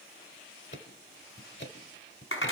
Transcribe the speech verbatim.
(no speech)